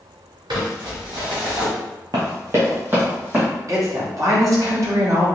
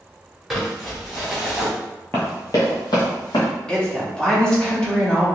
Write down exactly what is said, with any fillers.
It's the finest country in all